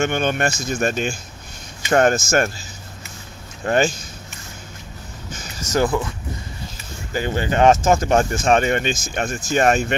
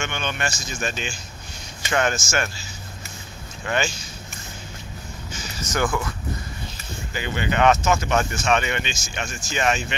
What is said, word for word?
Little messages that they try to send, right? So, like, I talked about this, how they, when they, as a T I event,